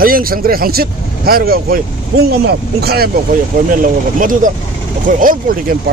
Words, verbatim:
hayang sangtre hangsit harga koi pung ama pungkhai ba koi appointment lawa maduda koi all political